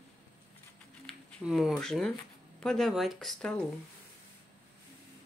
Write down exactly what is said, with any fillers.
Можно подавать к столу.